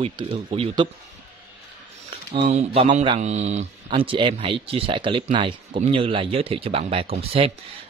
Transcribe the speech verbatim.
của YouTube. Và mong rằng anh chị em hãy chia sẻ clip này cũng như là giới thiệu cho bạn bè cùng xem